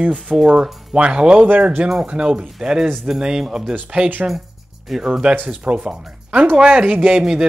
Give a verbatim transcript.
For why hello there, General Kenobi. That is the name of this patron, or that's his profile name. I'm glad he gave me this